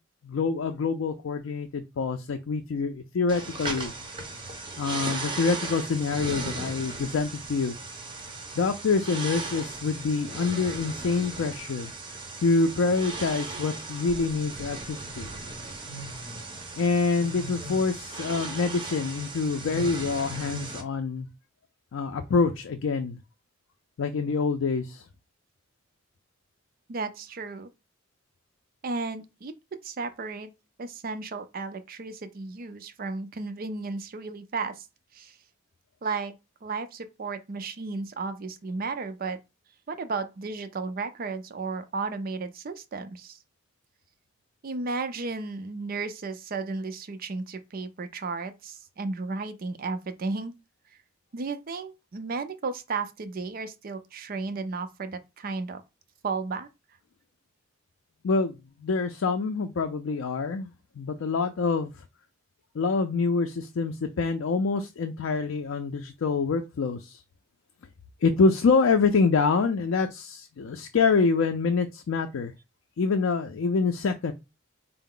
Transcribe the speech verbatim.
Glo- a global coordinated pause, like we the- theoretically, uh, the theoretical scenario that I presented to you, doctors and nurses would be under insane pressure to prioritize what really needs electricity. And it will force uh, medicine into very raw, hands-on uh, approach again, like in the old days. That's true. And it would separate essential electricity use from convenience really fast. Like life support machines obviously matter, but what about digital records or automated systems? Imagine nurses suddenly switching to paper charts and writing everything. Do you think medical staff today are still trained enough for that kind of fallback? Well, there are some who probably are, but a lot of a lot of newer systems depend almost entirely on digital workflows. It will slow everything down, and that's scary when minutes matter, even a even a second.